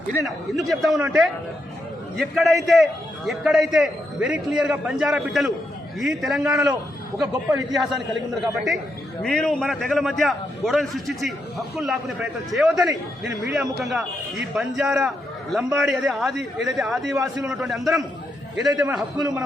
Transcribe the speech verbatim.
ఇది ఎందుకు చెప్తా ఉన్నా అంటే ఎక్కడైతే ఎక్కడైతే వెరీ క్లియర్గా బంజారా బిడ్డలు ఈ తెలంగాణలో ఒక గొప్ప ఇతిహాసాన్ని కలిగి ఉన్నారు కాబట్టి మీరు మన తెగల మధ్య గొడవలు సృష్టించి హక్కులు లాక్కునే ప్రయత్నం చేయవద్దని నేను మీడియా ముఖంగా ఈ బంజారా లంబాడి అదే ఆది ఏదైతే ఆదివాసీలు ఉన్నటువంటి అందరం ఏదైతే మన హక్కులు మన